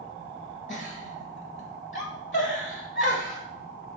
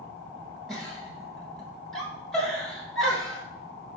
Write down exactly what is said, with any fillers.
(no speech)